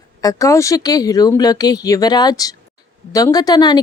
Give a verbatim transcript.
కౌశికి రూమ్లోకి యువరాజ్ దొంగతనానికి